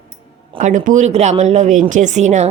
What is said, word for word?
కనుపూరు గ్రామంలో వేంచేసిన